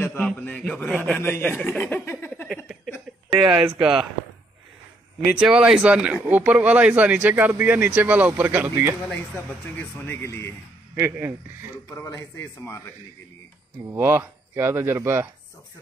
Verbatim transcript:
तो आपने घबराना नहीं है। ये है इसका नीचे वाला हिस्सा ऊपर वाला हिस्सा नीचे कर दिया, नीचे वाला ऊपर कर दिया। वाला हिस्सा बच्चों के सोने के लिए और ऊपर वाला हिस्सा ये सामान रखने के लिए। वाह क्या तजुर्बा है। सबसे